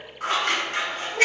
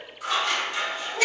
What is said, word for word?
(no speech)